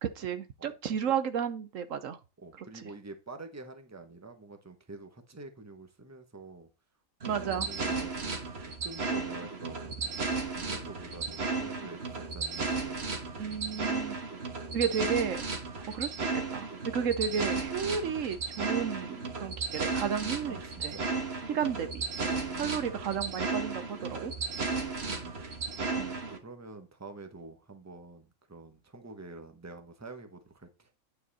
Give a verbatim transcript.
그치. 좀 지루하기도 한데 맞아. 어, 그렇지. 그리고 이게 빠르게 하는 게 아니라 뭔가 좀 계속 하체 근육을 쓰면서 맞아. 하면은 조금 더 뭐랄까 생각보다는 강도에 가깝지 않나. 음. 그게 되게 어 그럴 수도 있겠다. 근데 그게 되게 효율이 좋은 그런 기계래. 가장 효율이 좋대. 시간 대비. 칼로리가 가장 많이 빠진다고 하더라고. 그러면 다음에도 한번 그런 천국에 내가 한번 사용해 보도록 할게.